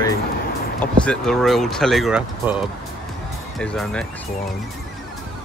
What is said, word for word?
Opposite the Royal Telegraph pub is our next one.